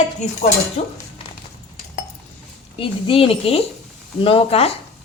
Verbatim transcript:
తీసుకోవచ్చు. ఇది దీనికి నూక